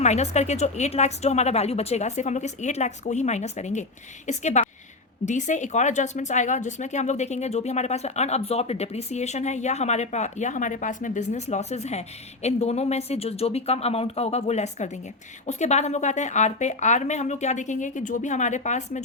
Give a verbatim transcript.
Minus करके जो eight lakh जो हमारा वैल्यू बचेगा, सिर्फ हम लोग इस एट लाख को ही माइनस करेंगे। इसके बाद डी से एक और एडजस्टमेंट्स आएगा जिसमें कि हम लोग देखेंगे जो भी हमारे पास में अनअब्जॉर्ब्ड डिप्रिसिएशन है या हमारे पास या हमारे पास में बिजनेस लॉसेज हैं, इन दोनों में से जो जो भी कम अमाउंट का होगा वो लेस कर देंगे। उसके बाद हम लोग आते हैं आर पे। आर में हम लोग क्या देखेंगे कि जो भी हमारे पास में